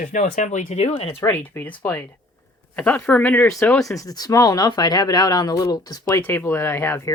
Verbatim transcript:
There's no assembly to do, and it's ready to be displayed. I thought for a minute or so, since it's small enough, I'd have it out on the little display table that I have here.